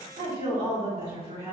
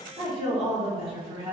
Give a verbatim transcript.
I feel all the better for having